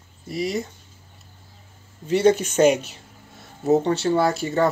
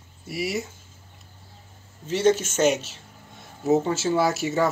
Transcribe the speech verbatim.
E vida que segue. Vou continuar aqui gravando.